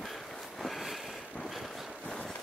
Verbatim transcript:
(no speech)